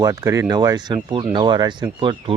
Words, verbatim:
વાત કરીએ નવા ઈસનપુર, નવા રાયસિંગપુર,